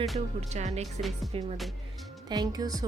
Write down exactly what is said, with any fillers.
भेटू पुढच्या next रेसिपीमध्ये. Thank you so